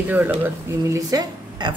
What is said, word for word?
ভিডিওৰ লগত মিলিছে